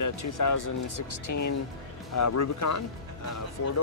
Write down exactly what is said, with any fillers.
A two thousand sixteen uh, Rubicon uh, four-door.